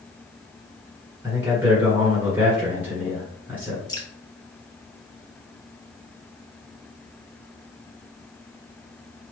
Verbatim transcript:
I think I'd better go home and look after Antonia, I said.